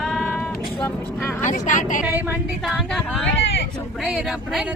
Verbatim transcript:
విశ్వం అది స్టార్ట్ అయ్యి మండితాంగ